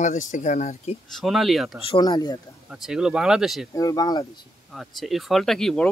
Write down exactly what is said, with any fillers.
বাংলাদেশ থেকে আনা আর কি, সোনালী আতা। সোনালী আতা, আচ্ছা, এগুলো বাংলাদেশের? এগুলো বাংলাদেশি। আচ্ছা, এই ফলটা কি বড়